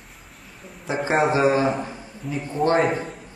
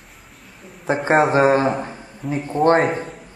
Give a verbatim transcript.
Така да Николай